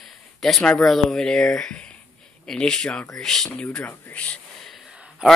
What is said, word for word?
That's my brother over there. And this joggers, new joggers.